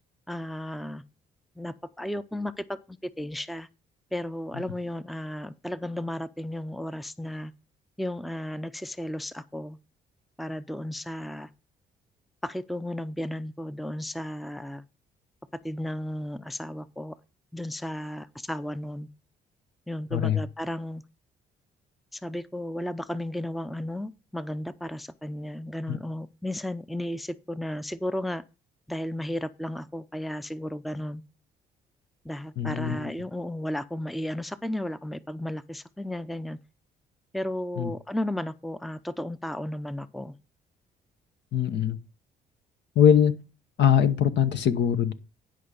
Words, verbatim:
Ah, napap ayokong makipagkompetensya. Pero alam mo Mm. 'yun, ah, talagang dumarating yung oras na yung, ah, nagseselos ako para doon sa pakitungo ng biyenan ko doon sa kapatid ng asawa ko, dun sa asawa nun. 'Yun kumbaga Okey. parang sabi ko, "Wala ba kaming ginawang ano, maganda para sa kanya?" Gano'n. Hmm. O minsan iniisip ko na siguro nga dahil mahirap lang ako kaya siguro gano'n. Dah para Mm. yung oo, wala akong mai-ano sa kanya, wala akong maipagmalaki sa kanya, ganiyan. Pero Hmm. ano naman ako, ah, totoong tao naman ako. Mm. Well, ah, importante siguro